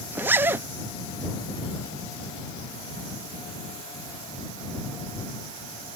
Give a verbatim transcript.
(no speech)